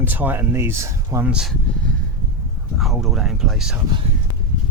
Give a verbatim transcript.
tighten these ones that hold all that in place up.